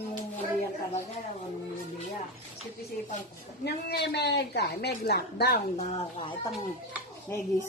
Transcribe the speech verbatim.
Umiyak talaga, umiyak. Sipisipan ko. Nang may may lockdown na itong may